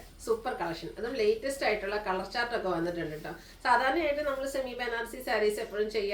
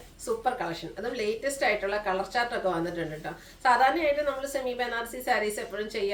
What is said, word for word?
Super collection. അതും latest ആയിട്ടുള്ള colour ചാർട്ടൊക്കെ വന്നിട്ടുണ്ട് കേട്ടോ. സാധാരണയായിട്ട് നമ്മൾ സെമി ബനാറസി സാരീസ് എപ്പോഴും ചെയ്യാം